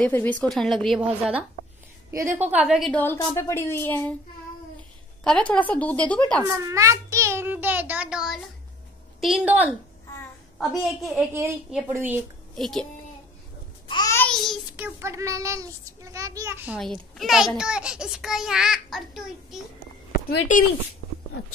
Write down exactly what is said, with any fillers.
फिर भी इसको ठंड लग रही है बहुत ज्यादा। ये देखो काव्या की डॉल कहाँ पे पड़ी हुई है। काव्या थोड़ा सा दूध दे दो बेटा। मम्मा तीन दे दो डॉल। तीन डॉल? हाँ। अभी एक एक ये, ये पड़ी हुई एक एक ये। इसके ऊपर मैंने लिपस्टिक लगा दिया। हाँ ये नहीं तो इसको यहाँ और ट्विटी ट्विटी भी।